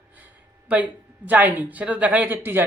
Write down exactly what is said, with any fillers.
ভাই যায়নি, সেটা দেখা যাচ্ছে টিজার।